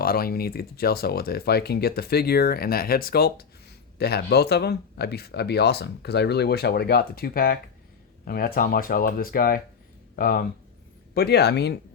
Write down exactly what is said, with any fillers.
I don't even need to get the gel cell with it. If I can get the figure and that head sculpt to have both of them, I'd be I'd be awesome. Because I really wish I would have got the two pack. I mean, that's how much I love this guy. Um, but yeah, I mean,